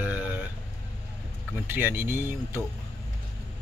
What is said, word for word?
kementerian ini untuk